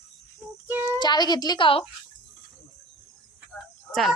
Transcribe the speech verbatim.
चावी घेतली का हो? चल